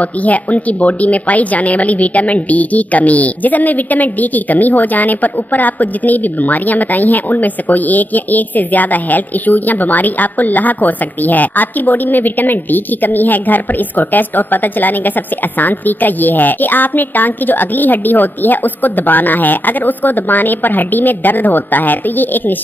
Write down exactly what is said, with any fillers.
होती है उनकी बॉडी में पाई जाने वाली विटामिन डी की कमी। जिस्म में विटामिन डी की कमी हो जाने पर ऊपर आपको जितनी भी बीमारियां बताई हैं उनमें से कोई एक या एक से ज्यादा हेल्थ इशू या बीमारी आपको लाहक हो सकती है। आपकी बॉडी में विटामिन डी की कमी है, घर पर इसको टेस्ट और पता चलाने का सबसे आसान तरीका ये है कि आपने टांग की जो अगली हड्डी होती है उसको दबाना है। अगर उसको दबाने पर हड्डी में दर्द होता है तो ये एक